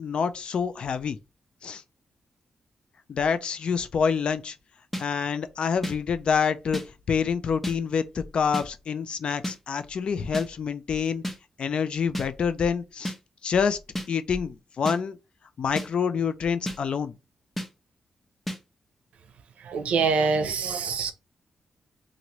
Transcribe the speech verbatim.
not so heavy that you spoil lunch. And I have read it that uh, pairing protein with carbs in snacks actually helps maintain energy better than just eating one micronutrients alone. Yes,